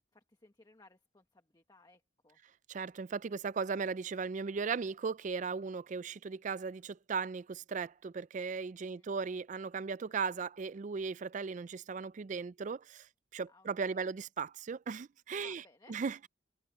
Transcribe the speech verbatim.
farti sentire una responsabilità, ecco. Certo, infatti questa cosa me la diceva il mio migliore amico, che era uno che è uscito di casa a diciott anni costretto, perché i genitori hanno cambiato casa e lui e i fratelli non ci stavano più dentro, cioè Ah, proprio a okay. livello di spazio. Va bene.